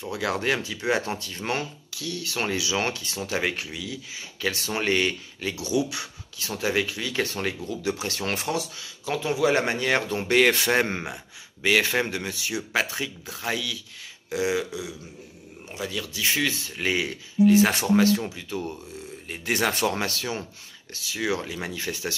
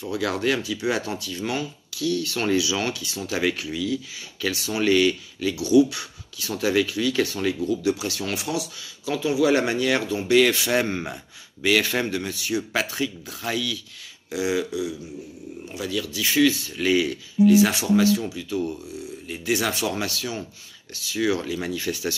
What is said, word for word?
regarder un petit peu attentivement qui sont les gens qui sont avec lui, quels sont les, les groupes qui sont avec lui, quels sont les groupes de pression en France. Quand on voit la manière dont B F M, B F M de monsieur Patrick Drahi, euh, euh, on va dire diffuse les, les informations, plutôt euh, les désinformations sur les manifestations